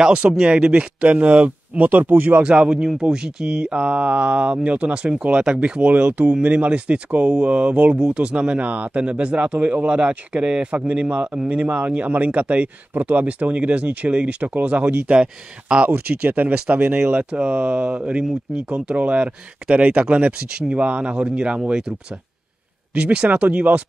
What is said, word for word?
Já osobně, kdybych ten motor používal k závodnímu použití a měl to na svém kole, tak bych volil tu minimalistickou volbu, to znamená ten bezdrátový ovladač, který je fakt minimál, minimální a malinkatej, proto abyste ho někde zničili, když to kolo zahodíte, a určitě ten vestavěný L E D uh, remotní kontroler, který takhle nepřičnívá na horní rámové trubce. Když bych se na to díval z